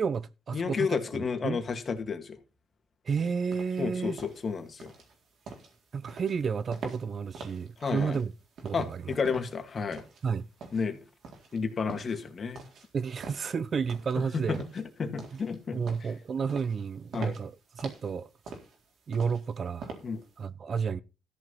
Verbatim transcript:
企業があそ日本こ企業が作る、叩いてるんですあの、ね。橋立ててるんですよ。そうそうへえ。そう、そうなんですよ。なんかフェリーで渡ったこともあるし、はいはい。車でも行ったことがあ、ありますね。行かれました。はい。はい。ね、立派な橋ですよね。えすごい立派な橋で、もうここんな風になはい。んかさっとヨーロッパからうん。あのアジアに